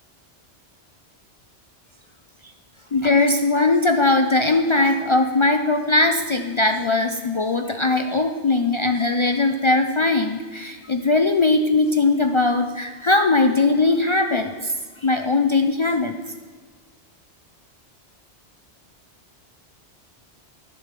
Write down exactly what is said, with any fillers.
There's one about the impact of microplastic that was both eye opening and a little terrifying. It really made me think about how my daily habits, my own daily habits.